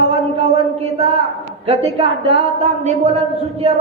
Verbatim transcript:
Kawan-kawan kita ketika datang di bulan suci